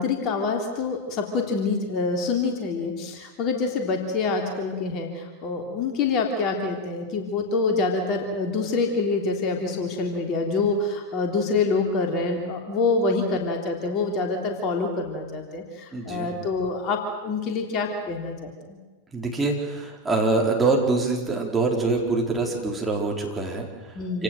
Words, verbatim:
आंतरिक आवाज़ तो सबको चुननी अ, सुननी चाहिए। मगर जैसे बच्चे आजकल के हैं अ, उनके लिए आप क्या कहते हैं कि वो तो ज़्यादातर अ, दूसरे के लिए जैसे अभी सोशल मीडिया जो अ, दूसरे लोग कर रहे हैं अ, वो वही करना चाहते हैं, वो ज़्यादातर फ़ॉलो करना चाहते हैं। जी। अ, तो आप उनके लिए क्या कहना चाहते हैं? देखिए अ, दौर दूसरी त दौर जो है पूरी तरह से दूसरा हो चुका है। हुँ,